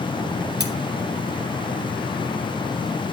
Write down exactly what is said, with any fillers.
(no speech)